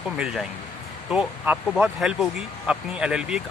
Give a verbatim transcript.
को मिल जाएंगे। तो आपको बहुत हेल्प होगी अपनी एल एल बी एक